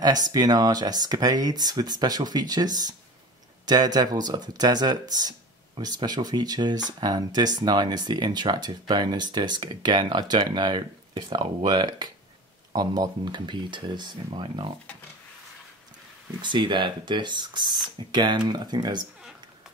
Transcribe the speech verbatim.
Espionage Escapades with special features, Daredevils of the Desert with special features, and disc nine is the interactive bonus disc. Again, I don't know if that will work on modern computers, it might not. You can see there the discs. Again, I think there's